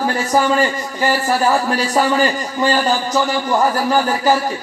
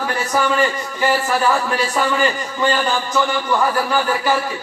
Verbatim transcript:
मेरे सामने, गैर सादात मेरे सामने, मैं अब चौदह को हाजिर नाजिर करके